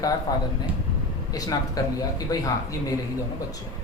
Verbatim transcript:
Father ने ये शनाख्त कर लिया कि भाई हाँ ये मेरे ही दोनों बच्चे हैं।